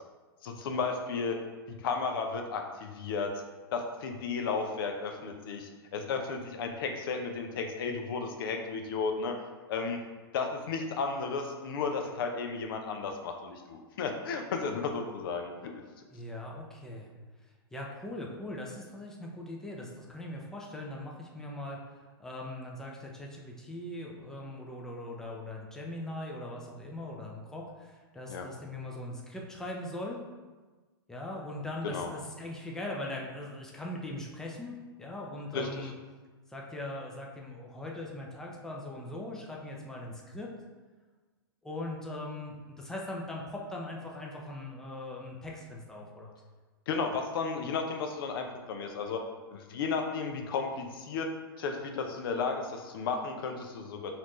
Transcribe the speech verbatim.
So zum Beispiel, die Kamera wird aktiviert, das drei D-Laufwerk öffnet sich, es öffnet sich ein Textfeld mit dem Text: „Ey, du wurdest gehackt, du Idiot“, ne? Ähm, das ist nichts anderes, nur dass es halt eben jemand anders macht und nicht du, um's jetzt mal so zu sagen. Ja, okay. Ja, cool, cool. Das ist tatsächlich 'ne gute Idee. Das das kann ich mir vorstellen. Dann mache ich mir mal ähm, dann sage ich der ChatGPT, ähm, oder oder oder oder oder 'n Gemini oder was auch immer oder 'n Grok, dass Ja. dass der mir mal so 'n Skript schreiben soll. Ja, und dann das Genau. das ist eigentlich viel geiler, weil dann also, ich kann mit dem sprechen, ja, und, Richtig. ähm, sage dir sage dem: „Heute ist mein Tagesplan so und so, schreib mir jetzt mal 'nen Skript.“ Und, ähm, das heißt dann dann poppt dann einfach einfach 'n äh, 'n Textfenster auf oder was? Genau, was dann je nachdem, was du dann einprogrammierst also, je nachdem, wie kompliziert ChatGPT dazu in der Lage ist, das zu machen, könntest du sogar